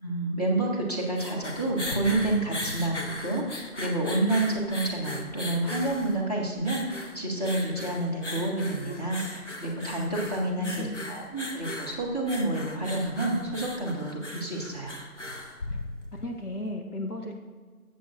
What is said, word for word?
멤버 교체가 잦아도 공유된 가치나 목표, 그리고 온라인 소통 채널 또는 활동 문화가 있으면 질서를 유지하는 데 도움이 됩니다. 그리고 단톡방이나 캐릭터, 그리고 소규모 모임을 활용하면 소속감도 높일 수 있어요. 만약에 멤버들이